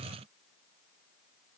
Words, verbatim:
(no speech)